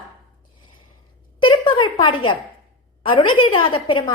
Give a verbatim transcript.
திருப்புகழ் பாடிய அருணகிரிநாத பெருமான்